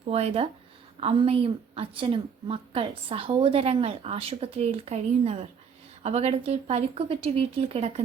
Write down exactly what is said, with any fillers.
പോയത് അമ്മയും അച്ഛനും മക്കൾ സഹോദരങ്ങൾ ആശുപത്രിയിൽ കഴിയുന്നവർ അപകടത്തിൽ പരിക്കുപറ്റി വീട്ടിൽ കിടക്കുന്ന